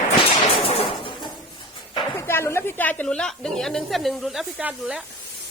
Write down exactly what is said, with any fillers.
พี่จาหลุดแล้วพี่จาจะหลุดแล้วดึงอีกอันนึงเส้นหนึ่งหลุดแล้วพี่จาหลุดแล้ว